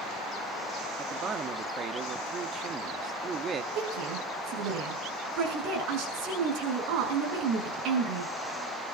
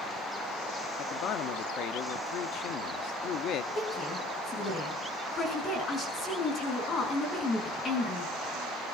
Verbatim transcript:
At the bottom of the crater were three chambers, through which... Thank you, said Leia. For if you did, I should certainly tell you all, and the Ring would be angry.